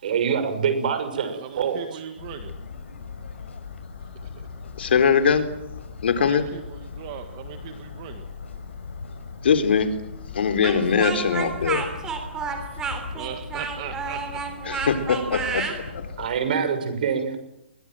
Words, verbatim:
Yeah, you got a big body type. How many people you bringing? Say that again? No comment? How many people you drive? How many people you bringing? Just me. I'm gonna be in a mansion out there. I ain't mad at you, King.